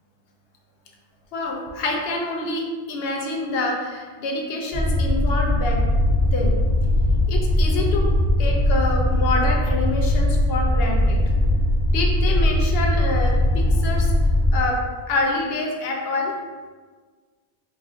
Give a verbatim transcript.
Wow, I can only imagine the dedications involved back then. It's easy to take uh, modern animations for granted. Did they mention uh, Pixar's uh, early days at all?